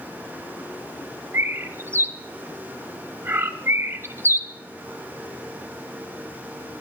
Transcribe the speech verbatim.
(no speech)